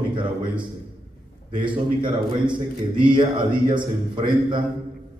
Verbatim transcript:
nicaragüenses, de esos nicaragüenses que día a día se enfrentan